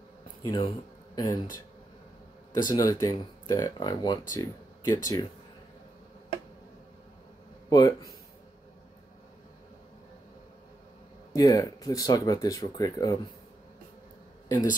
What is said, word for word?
you know, and that's another thing that I want to get to. But yeah, let's talk about this real quick. Um, in this